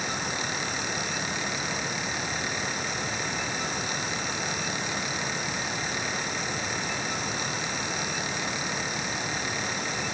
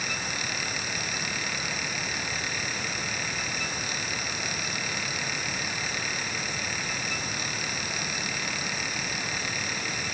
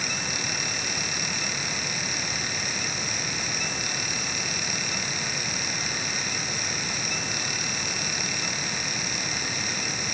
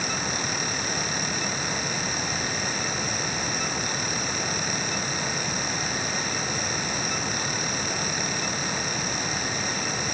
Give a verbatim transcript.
(no speech)